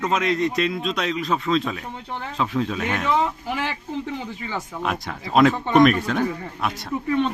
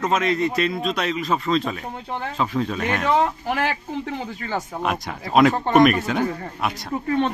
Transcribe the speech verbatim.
অক্টোবরে এই যে চেইন জুতা এগুলো সব সময় চলে সব সময় চলে হ্যাঁ অনেক কমতির মধ্যে চলে আসছে আচ্ছা অনেক কমে গেছে না আচ্ছা